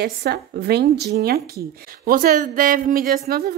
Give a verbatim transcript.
essa vendinha aqui. Você deve me dizer assim, não,